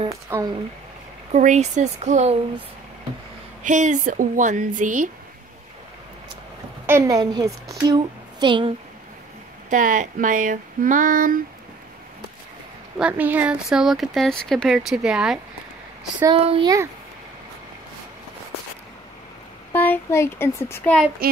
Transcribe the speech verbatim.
on Grace's clothes, his onesie, and then his cute thing that my mom let me have. So look at this compared to that. So yeah. Bye, like, and subscribe. And